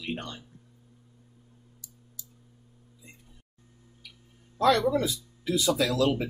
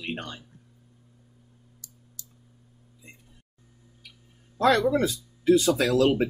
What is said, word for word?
nine. Okay. All right, we're going to do something a little bit